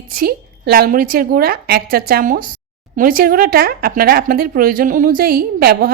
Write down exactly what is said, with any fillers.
দিচ্ছি লাল মরিচের গুঁড়া এক চা চামচ। মরিচের গুঁড়াটা আপনারা আপনাদের প্রয়োজন অনুযায়ী ব্যবহার